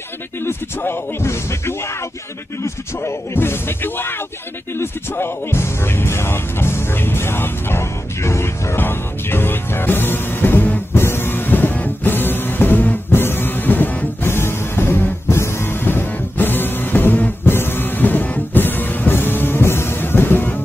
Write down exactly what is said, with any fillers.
gotta make me lose control. Pills make me wild, gotta make me lose control. Pills make me wild, gotta make me lose control. Bring it out, bring it out, I'll do it, I'll do it.